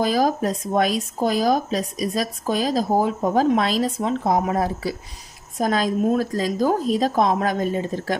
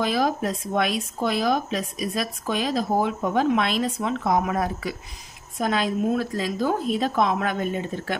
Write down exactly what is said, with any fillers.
square plus y square plus z square the whole power minus one காமனா இருக்கு. So நான் இது மூணுத்துல இருந்தும் இத காமனா வெளிய எடுத்துர்க்கேன்.